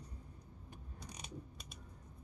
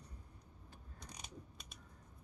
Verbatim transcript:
(no speech)